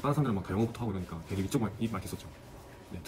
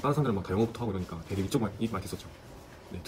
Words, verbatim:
다른 사람들은 막 다 영어부터 하고 이러니까 되게 위쪽 많이, 많이 됐었죠. 네,